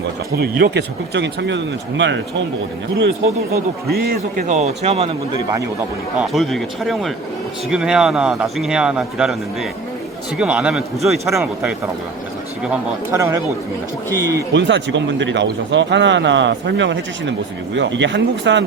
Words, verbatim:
거죠. 저도 이렇게 적극적인 참여도는 정말 처음 보거든요. 줄을 서도 서도 계속해서 체험하는 분들이 많이 오다 보니까 저희도 이게 촬영을 지금 해야 하나 나중에 해야 하나 기다렸는데 지금 안 하면 도저히 촬영을 못 하겠더라고요. 그래서 지금 한번 촬영을 해보고 있습니다. 주키 본사 직원분들이 나오셔서 하나하나 설명을 해주시는 모습이고요. 이게 한국 사람